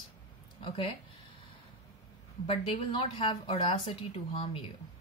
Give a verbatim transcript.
Okay? But they will not have audacity to harm you.